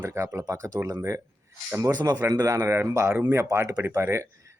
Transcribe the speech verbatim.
இருக்காப்புல பக்கத்து ஊர்லேருந்து. ரொம்ப வருஷமாக ஃப்ரெண்டு தான். ரொம்ப அருமையாக பாட்டு படிப்பார்.